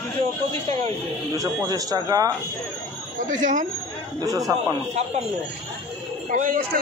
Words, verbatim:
দুশো পঁচিশ টাকা হয়েছে দুশো পঁচিশ টাকা কত এখন দুশো ছাপ্পান্ন ছাপ্পান্ন